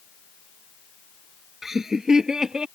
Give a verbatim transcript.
(no speech)